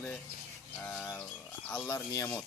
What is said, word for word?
আল্লাহর নিয়ামত